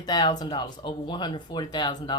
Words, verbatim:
thousand dollars, over one hundred forty thousand dollars.